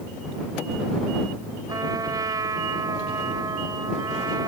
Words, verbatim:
(no speech)